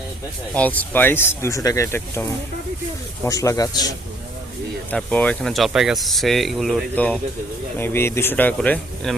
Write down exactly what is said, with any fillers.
All spice দুশো টাকা, এটা একদম মশলা গাছ। তারপর এখানে জলপাই গাছ আছে, এগুলো তো মেবি দুশো টাকা করে।